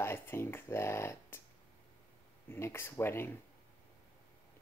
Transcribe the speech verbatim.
I think that Nick's wedding